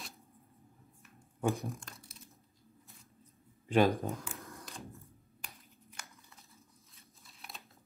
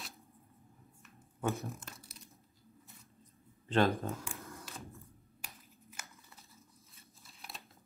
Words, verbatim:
Bakın. Biraz daha.